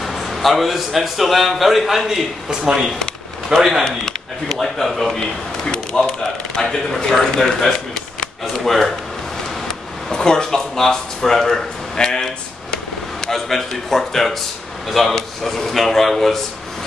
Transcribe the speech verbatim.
I was, and still am, very handy with money. Very handy. And people like that about me. People love that. I get them return their investments, as it were. Of course, nothing lasts forever. And I was eventually porked out, as I was, as it was known where I was.